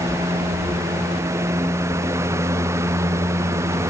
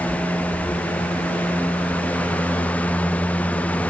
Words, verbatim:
(no speech)